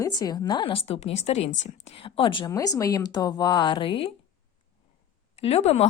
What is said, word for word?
на наступній сторінці. Отже, ми з моїм товари любимо